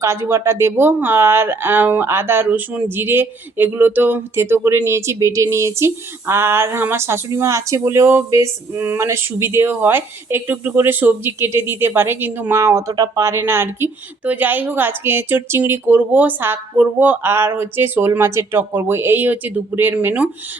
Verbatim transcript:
কাজু বাটা দেবো আর আদা রসুন জিরে এগুলো তো থেতো করে নিয়েছি, বেটে নিয়েছি। আর আমার শাশুড়ি মা আছে বলেও বেশ মানে সুবিধেও হয়, একটু একটু করে সবজি কেটে দিতে পারে, কিন্তু মা অতটা পারে না আর কি। তো যাই হোক, আজকে এঁচোড় চিংড়ি করব, শাক করব আর হচ্ছে শোল মাছের টক করব। এই হচ্ছে দুপুরের মেনু।